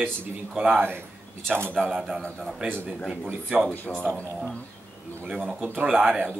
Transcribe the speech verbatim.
di vincolare, diciamo, dalla, dalla, dalla presa dei, dei poliziotti che lo, stavano, lo volevano controllare.